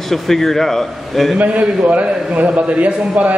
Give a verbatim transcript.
She'll figure it out. Me imagino que ahora las baterías son para